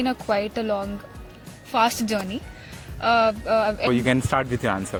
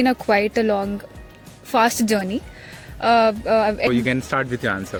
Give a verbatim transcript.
in a quite a long, fast journey. Uh, uh, oh, you can start with your answer.